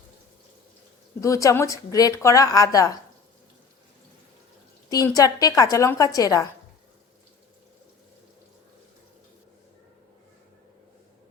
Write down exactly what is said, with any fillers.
দু চামচ গ্রেট করা আদা, তিন চারটে কাঁচা লঙ্কা চেরা,